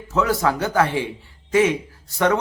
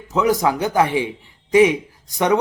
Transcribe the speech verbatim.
फळ सांगत आहे ते सर्व